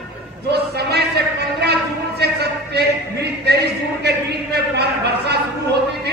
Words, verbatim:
जो समय से पंद्रह जून से तेईस जून के बीच में वर्षा शुरू होती थी,